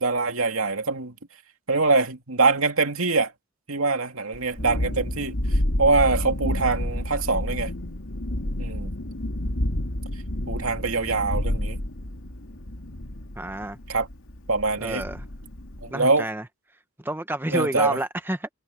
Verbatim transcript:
ดาราใหญ่ๆแล้วก็เขาเรียกว่าอะไรดันกันเต็มที่อ่ะพี่ว่านะหนังเรื่องเนี้ยดันกันเต็มที่เพราะว่าเขาปูทางภาคสองด้วยไงอืมปูทางไปยาวๆเรื่องนี้อ่าครับประมาณเอนี้อน่าแล้วสนใจนะผมต้องกลับไปดูน่าสนใจไหม อีกรอบละ